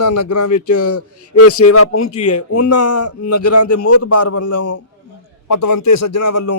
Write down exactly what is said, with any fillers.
ਨਗਰਾਂ ਵਿੱਚ ਇਹ ਸੇਵਾ ਪਹੁੰਚੀ ਹੈ, ਉਹਨਾਂ ਨਗਰਾਂ ਦੇ ਮੋਹਤਬਾਰ ਵੱਲੋਂ ਪਤਵੰਤੇ ਸੱਜਣਾ ਵੱਲੋਂ